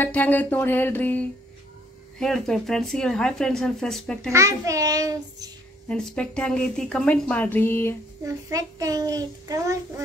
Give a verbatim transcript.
ಹೆಂಗೈತೆ ನೋಡಿ ಹೇಳ್ರಿ ಹೇಳಿ ಫ್ರೆಂಡ್ಸ್ ಹೇಳಿ ಹಾಯ್ ಫ್ರೆಂಡ್ಸ್ ನನ್ನ ಸ್ಪೆಕ್ಟ್ ಹೆಂಗೈತಿ ನನ್ನ ಸ್ಪೆಕ್ಟ್ ಹೆಂಗೈತಿ ಕಮೆಂಟ್ ಮಾಡ್ರಿ.